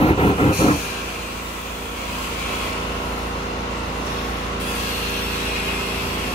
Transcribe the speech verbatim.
(no speech)